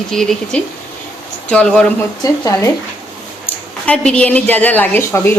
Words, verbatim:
ভিজিয়ে রেখেছি, জল গরম হচ্ছে চালের। আর বিরিয়ানির যা যা লাগে সবই